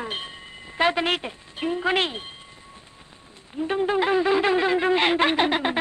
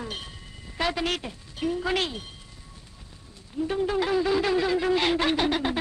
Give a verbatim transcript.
கழுத்தை நீட்டு குனி.